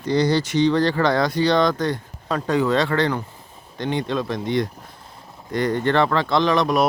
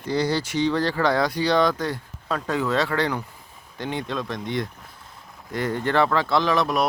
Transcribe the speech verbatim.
ਤੇ ਇਹ ਛੇ ਵਜੇ ਖੜਾਇਆ ਸੀਗਾ ਤੇ ਘੰਟਾ ਹੀ ਹੋਇਆ ਖੜੇ ਨੂੰ, ਤਿੰਨੀ ਤਿਲ ਪੈਂਦੀ ਹੈ। ਤੇ ਜਿਹੜਾ ਆਪਣਾ ਕੱਲ੍ਹ ਵਾਲਾ ਬਲੌਗ